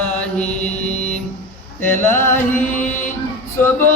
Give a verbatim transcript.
এলাহি সব